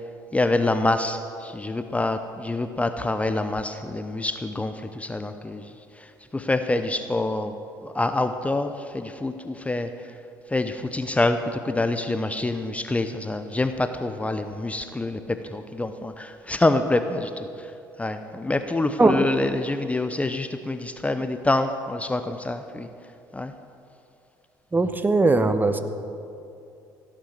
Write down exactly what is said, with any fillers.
et avec la masse. Je veux pas, je veux pas travailler la masse, les muscles gonflent et tout ça. Donc, je, je préfère faire du sport à outdoor, faire du foot ou faire, faire du footing salle plutôt que d'aller sur les machines musclées. Ça, ça. J'aime pas trop voir les muscles, les pectoraux qui gonflent. Ça me plaît pas du tout. Ouais. Mais pour le, oh. le les, les jeux vidéo, c'est juste pour me distraire, me détendre le soir comme ça. Puis, ouais. Ok, ah bah,